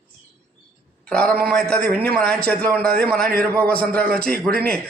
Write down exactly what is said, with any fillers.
ప్రారంభమవుతుంది. ఇవన్నీ మా నాయన చేతిలో ఉంటుంది. మా నాయన వీరభోగ వసంతరావులు వచ్చి ఈ గుడిని